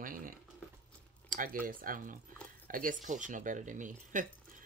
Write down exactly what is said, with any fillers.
ain't it? I guess. I don't know. I guess Coach know better than me.